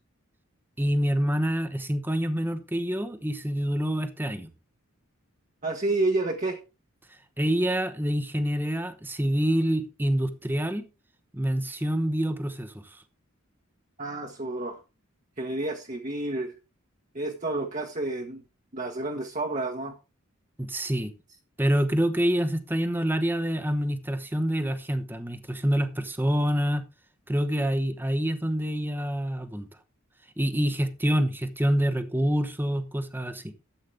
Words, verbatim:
Y mi hermana es cinco años menor que yo y se tituló este año. Ah, sí, ¿ella de qué? Ella de Ingeniería Civil Industrial, mención Bioprocesos. Ah, su ingeniería civil. Es todo lo que hacen las grandes obras, ¿no? Sí, pero creo que ella se está yendo al área de administración de la gente, administración de las personas. Creo que ahí, ahí es donde ella apunta. Y, y gestión, gestión de recursos, cosas así.